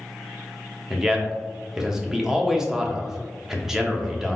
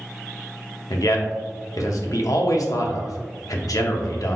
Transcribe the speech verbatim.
And yet, it has to be always thought of and generally done